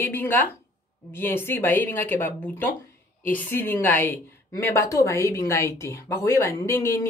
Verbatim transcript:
Ebinga, bien sûr, ba ebinga ke ba bouton et silinga e. Mais bato ba ebinga ete. Ba koyeba ndenge ni